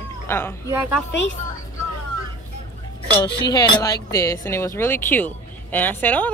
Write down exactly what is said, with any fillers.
Uh-uh. You already got face? So she had it like this, and it was really cute. And I said, oh,